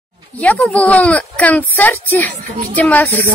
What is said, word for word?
Я побывал на концерте в Тимашевске.